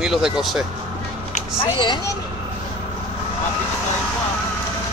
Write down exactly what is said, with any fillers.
Hilos de coser. Sí, ¿eh?